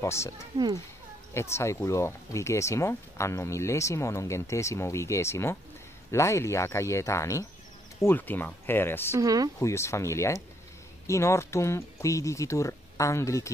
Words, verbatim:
posset. Mm. Et saeculo vigesimo, anno millesimo, nongentesimo vigesimo, Laelia Caetani, ultima heres, mm-hmm. huius familiae, in ortum quidicitur Anglici